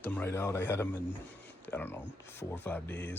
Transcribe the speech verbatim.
them right out. I had them in, I don't know, four or five days.